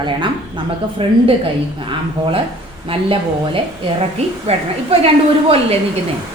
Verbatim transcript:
കളയണം. നമുക്ക് ഫ്രണ്ട് കൈ ആം ഹോള് നല്ല പോലെ ഇറക്കി വെട്ടണം. ഇപ്പോൾ രണ്ടും ഒരുപോലല്ലേ നിൽക്കുന്നത്.